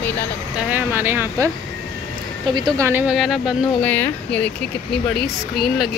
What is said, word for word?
मेला लगता है हमारे यहाँ पर। तो अभी तो गाने वगैरह बंद हो गए हैं। ये देखिए कितनी बड़ी स्क्रीन लगी